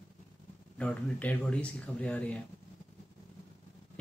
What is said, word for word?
Dead bodies की खबरें आ रही हैं।